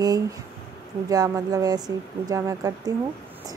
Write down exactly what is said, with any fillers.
यही पूजा मतलब ऐसी पूजा मैं करती हूँ।